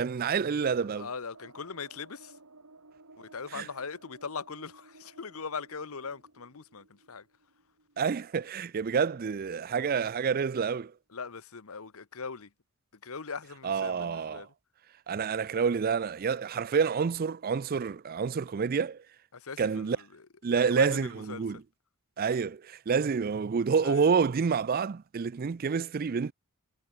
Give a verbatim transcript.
كان عيل قليل الادب قوي. اه كان كل ما يتلبس ويتعرف عنه حقيقته بيطلع كل الوحش اللي جوه، بعد كده يقول له لا انا كنت ملبوس ما كانش في حاجه. ايوه يا بجد حاجه حاجه رزله قوي. لا بس كراولي كراولي احسن من سام بالنسبه لي. اه انا انا كراولي ده انا حرفيا عنصر عنصر عنصر كوميديا اساسي في كان لا لا لازم يبقى موجود. ايوه لازم يبقى موجود. هو وهو ودين مع بعض الاثنين كيمستري بنت